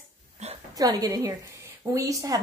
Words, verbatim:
trying to get in here. When we used to have